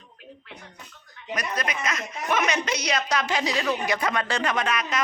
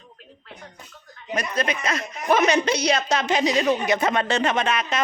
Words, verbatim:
ไม่จะไปก้าว่ามันไปเหยียบตามแผ่นนี่ได้ลูกอย่าธรรมดาเดินธรรมดาก้า